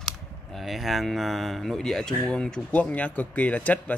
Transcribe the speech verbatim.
Đấy, hàng uh, nội địa Trung Trung Quốc nhá, cực kỳ là chất và